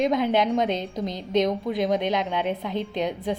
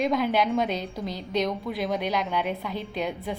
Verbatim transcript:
भांड्यांमध्ये तुम्ही देवपूजेमध्ये लागणारे साहित्य जसे